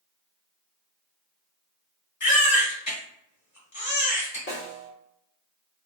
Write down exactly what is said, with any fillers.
(no speech)